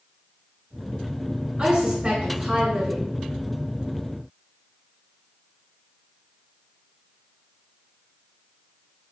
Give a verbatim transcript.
I suspect it's high living.